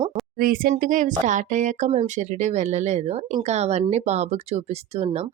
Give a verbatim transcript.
రీసెంట్‌గా ఇవి స్టార్ట్ అయ్యాక మేము షిరిడి వెళ్ళలేదు. ఇంకా అవన్నీ బాబుకి చూపిస్తూ ఉన్నాం.